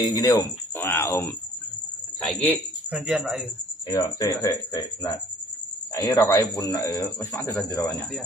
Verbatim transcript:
Gini Om. Nah, Om. Saiki gantian Pak. Iya, sik sik sik. Nah. Saiki rokoke pun wis mati ta jerone.